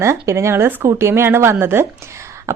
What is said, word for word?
പിന്നെ ഞങ്ങൾ സ്കൂട്ടിയുമേയാണ് വന്നത്.